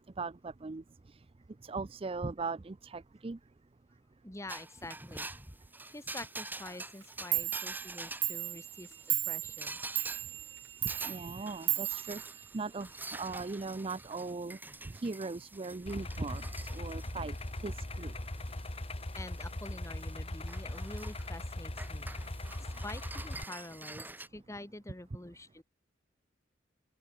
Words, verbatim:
about weapons. It's also about integrity. Yeah, exactly. His sacrifice inspired Filipinians to resist oppression. Yeah, that's true. Not all, uh, you know, not all heroes wear uniforms or fight peacefully. And Apollinario Nobili really fascinates me. Despite being paralyzed, he guided the revolution.